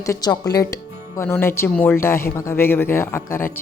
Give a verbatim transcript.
ते चॉकलेट बनवण्याचे मोल्ड आहे बघा वेगवेगळ्या आकाराचे.